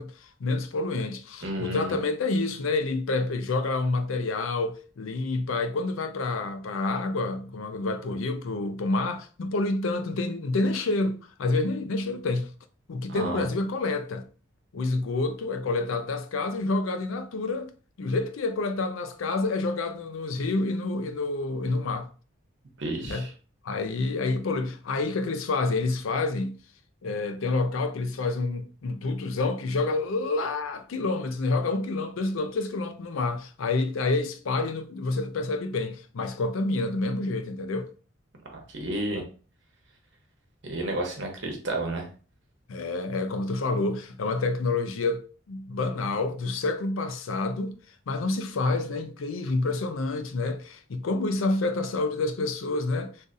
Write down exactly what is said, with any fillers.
menos poluente. O Hum, tratamento é isso, né? Ele pre- joga lá um material, limpa, e quando vai para a água, quando vai para o rio, para o mar, não polui tanto, não tem, não tem nem cheiro. Às vezes nem, nem cheiro tem. O que tem no ah, Brasil é coleta. O esgoto é coletado das casas e jogado em natura. E o jeito que é coletado nas casas é jogado nos rios e no, e no, e no mar. Né? vixe. Aí, aí, polui. Aí o que, é que eles fazem? Eles fazem, é, tem um local que eles fazem um, um tutuzão que joga lá quilômetros, né? Joga um quilômetro, dois quilômetros, três quilômetros no mar. Aí, aí espalha e não- você não percebe bem, mas contamina do mesmo jeito, entendeu? Aqui, e negócio inacreditável, né? É, é como tu falou, é uma tecnologia banal do século passado, mas não se faz, né? Incrível, impressionante, né? E como isso afeta a saúde das pessoas, né?